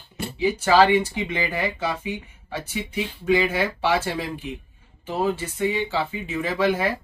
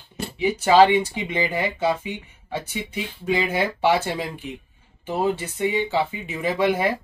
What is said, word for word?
ये चार इंच की ब्लेड है, काफी अच्छी थिक ब्लेड है, पांच एम एम की, तो जिससे ये काफी ड्यूरेबल है।